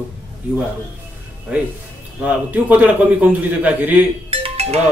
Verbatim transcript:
युवाहरू है। र अब त्यो कतिवटा कमी कमजोरी देख्दाखेरि र